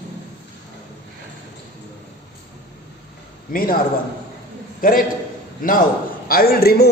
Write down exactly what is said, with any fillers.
Mean R one. Correct? Now I will remove